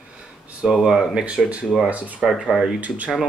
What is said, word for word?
So uh, make sure to uh, subscribe to our YouTube channel.